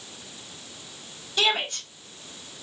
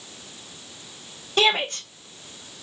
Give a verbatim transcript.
Damn it!